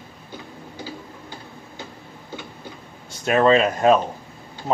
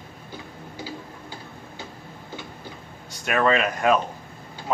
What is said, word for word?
Stairway to Hell.